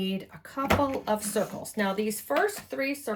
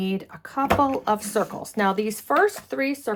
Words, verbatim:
need a couple of circles. Now these first three circles